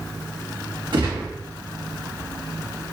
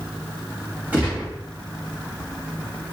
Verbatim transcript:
(no speech)